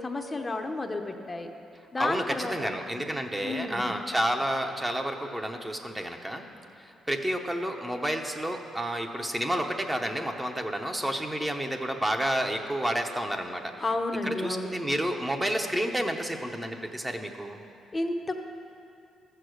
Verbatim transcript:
సమస్యలు రావడం మొదలుపెట్టాయి. అవును. దాని తర్వాత ఖచ్చితంగాను. ఎందుకనంటే హ్మ్. ఆ! చాలా, చాలా వరకు కూడాను చూసుకుంటే గనక, ప్రతి ఒక్కళ్ళు మొబైల్స్‌లో ఆహ్, ఇప్పుడు సినిమాలొక్కటే కాదండి మొత్తం అంతా గూడాను. సోషల్ మీడియా మీద కూడా బాగా ఎక్కువ వాడేస్తా ఉన్నారనమాట. ఇక్కడ అవునండి. అవును. చూసుకుంటే మీరు మొబైల్‌లో స్క్రీన్ టైమ్ ఎంత సేపుంటుందండి ప్రతిసారి మీకు? ఇంత